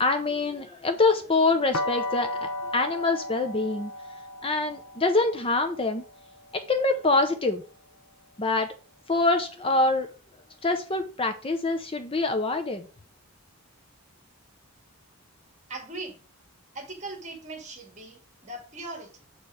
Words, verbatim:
I mean, if the sport respects the a- animal's well being and doesn't harm them, it can be positive, but forced or stressful practices should be avoided. Agreed. Ethical treatment should be the priority.